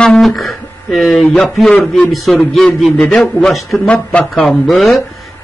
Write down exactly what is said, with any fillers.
e, yapıyor diye bir soru geldiğinde de Ulaştırma Bakanlığı